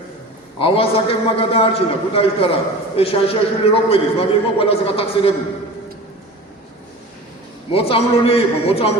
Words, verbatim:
Awasake Magadachina, Kudaitara, e Shansha Ropelis, Mavimo, Walasaka Taxi. Motamluni, Motam.